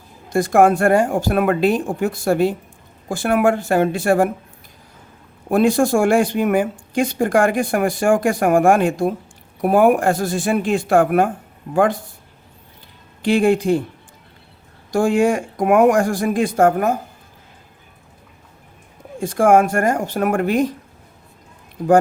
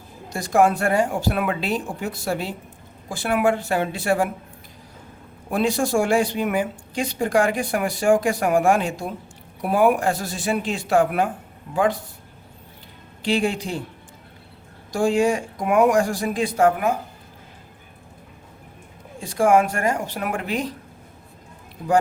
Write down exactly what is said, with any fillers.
तो इसका आंसर है ऑप्शन नंबर डी, उपयुक्त सभी। क्वेश्चन नंबर सेवेंटी सेवन, उन्नीस सौ सोलह ईस्वी में किस प्रकार की समस्याओं के समाधान हेतु कुमाऊं एसोसिएशन की स्थापना वर्ष की गई थी? तो ये कुमाऊं एसोसिएशन की स्थापना, इसका आंसर है ऑप्शन नंबर बी,